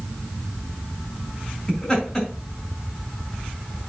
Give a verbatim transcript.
(no speech)